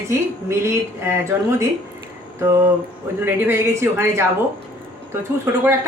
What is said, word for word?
মিলির জন্মদিন, তো ওই জন্য রেডি হয়ে গেছি, ওখানে যাব। তো খুব ছোটো করে একটা